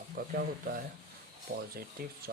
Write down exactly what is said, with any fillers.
आपका क्या होता है, पॉजिटिव चार्ज